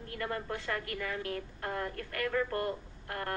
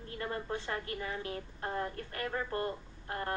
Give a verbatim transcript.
hindi naman po siya ginamit. Uh, if ever po, uh,